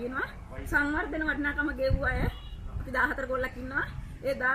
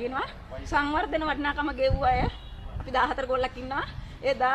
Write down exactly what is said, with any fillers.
කියනවා සංවර්ධන වටිනාකම ගෙව්වා අය අපි දාහතර ගොල්ලක් ඉන්නවා ඒ